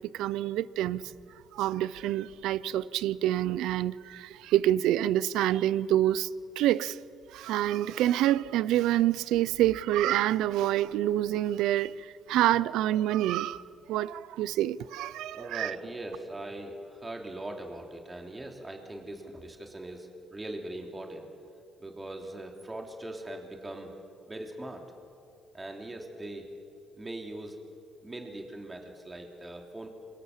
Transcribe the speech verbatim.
becoming victims of different types of cheating, and you can say understanding those tricks and can help everyone stay safer and avoid losing their hard earned money. What you say? All right, yes, I heard a lot about it. And yes, I think this discussion is really very important because uh, fraudsters have become very smart. And yes, they may use many different methods like the phone